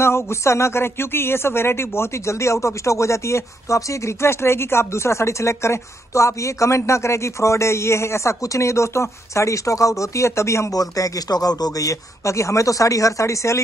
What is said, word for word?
ना हो, गुस्सा ना करें, क्योंकि ये सब वैरायटी बहुत ही जल्दी आउट ऑफ स्टॉक हो जाती है। तो आपसे एक रिक्वेस्ट रहेगी कि आप दूसरा साड़ी सिलेक्ट करें। तो आप ये कमेंट ना करें कि फ्रॉड है, ये है, ऐसा कुछ नहीं है दोस्तों। साड़ी स्टॉक आउट होती है तभी हम बोलते हैं कि स्टॉक आउट हो गई है, बाकी हमें तो साड़ी हर साड़ी सेल